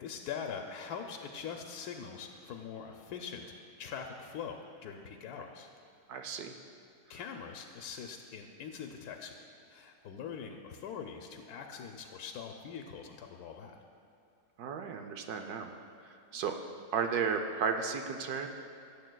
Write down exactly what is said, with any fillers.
This data helps adjust signals for more efficient traffic flow during peak hours. I see. Cameras assist in incident detection, alerting authorities to accidents or stalled vehicles on top of all that. All right, I understand now. So, are there privacy concerns?